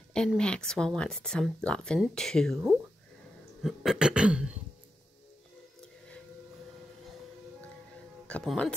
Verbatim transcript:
And Maxwell wants some loving too. A couple months